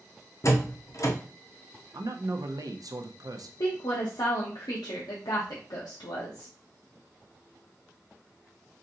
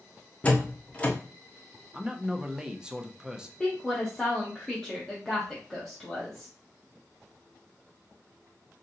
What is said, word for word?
I'm not an overlaid sort of person. Think what a solemn creature the Gothic ghost was.